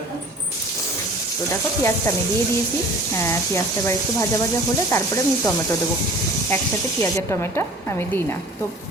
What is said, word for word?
তো দেখো পেঁয়াজটা আমি দিয়ে দিয়েছি। পেঁয়াজটা এবার একটু ভাজা ভাজা হলে তারপরে আমি টমেটো দেবো, একসাথে পেঁয়াজ আর টমেটো আমি দিই না। তো